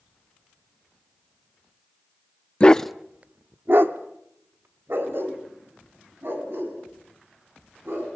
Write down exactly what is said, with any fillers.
(no speech)